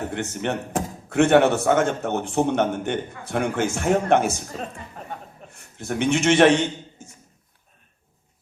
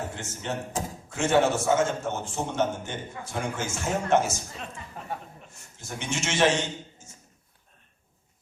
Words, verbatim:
그랬으면 그러지 않아도 싸가지 없다고 소문났는데 저는 거의 사형당했을 겁니다. 그래서 민주주의자 이